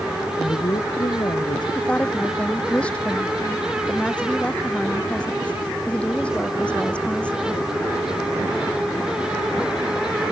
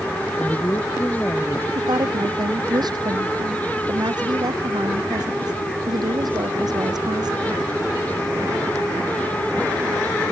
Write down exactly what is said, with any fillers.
He thought of nothing, wished for nothing, but not to be left behind in presence, to do his work as well as possible.